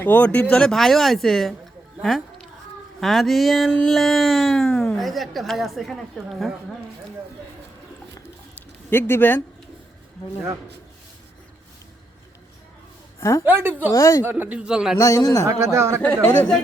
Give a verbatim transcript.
ও deep জলে ভাইও আছে হ্যাঁ আরে আল্লাহ এই যে একটা ভাই আছে এখানে একটা ভাই আছে হ্যাঁ এক দিবেন হ্যাঁ এই ডিপ জল না ডিপ জল না না না আরেকটা দাও আরেকটা দাও